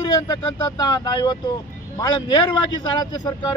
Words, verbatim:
ಅಂತಕ್ಕಂಥದ್ದನ್ನ ನಾವಿವತ್ತು ಬಹಳ ನೇರವಾಗಿ ರಾಜ್ಯ ಸರ್ಕಾರ